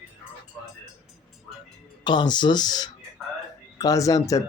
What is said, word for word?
Kansız, Gaziantep